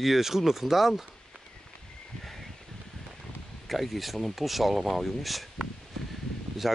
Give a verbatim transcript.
Die schoenen vandaan. Kijk eens, van een post allemaal, jongens.